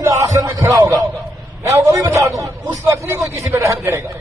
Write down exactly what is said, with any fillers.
आसन में खड़ा होगा, मैं वो भी बता दूं, उस वक्त नहीं कोई किसी पे रहम करेगा।